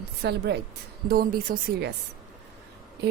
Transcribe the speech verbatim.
Celebrate. Don't be so serious.